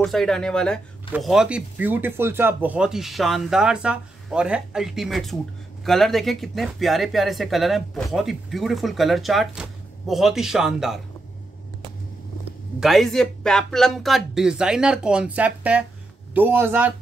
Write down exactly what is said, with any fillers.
Four side आने वाला है, बहुत ही ब्यूटीफुल सा, बहुत ही शानदार सा और है अल्टीमेट सूट। कलर देखें कितने प्यारे प्यारे से कलर हैं, बहुत ही ब्यूटीफुल कलर चार्ट, बहुत ही शानदार। गाइज ये पेप्लम का डिजाइनर कॉन्सेप्ट है, दो हज़ार